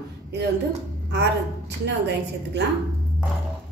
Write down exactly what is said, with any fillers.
இது வந்து ஆறு சின்ன வெங்காயம் சேர்த்துக்கலாம்.